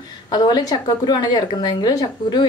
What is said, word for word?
അതുപോലെ ചക്കക്കുരു ആണ് ചേർക്കുന്നതെങ്കിൽ ചക്കക്കുരു